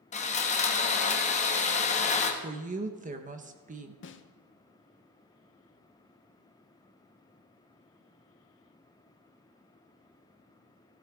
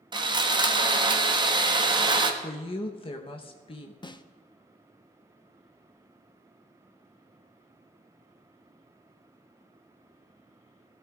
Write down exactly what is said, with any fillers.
For you there must be.